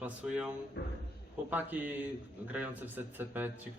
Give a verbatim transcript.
pasują chłopaki grające w Z C P, ci,